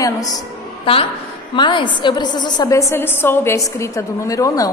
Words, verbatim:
menos, tá? Mas eu preciso saber se ele soube a escrita do número ou não.